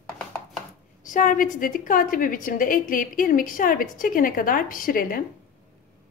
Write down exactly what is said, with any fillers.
Şerbeti de dikkatli bir biçimde ekleyip irmik şerbeti çekene kadar pişirelim.